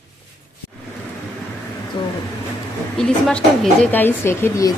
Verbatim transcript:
তো ইলিশ মাছটা ভেজে গাইস রেখে দিয়েছি।